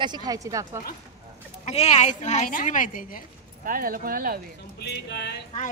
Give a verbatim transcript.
कशी खायची दाखवा. ए आईस्क्रीम माहिती आहे काय झालं कोणाला हवी संपली काय.